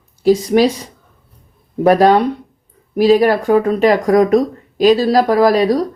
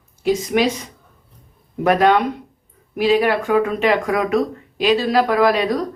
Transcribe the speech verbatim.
కిస్మిస్, బదాం, మీ దగ్గర అఖ్రోట్ ఉంటే అఖ్రోటు, ఏది ఉన్నా పర్వాలేదు.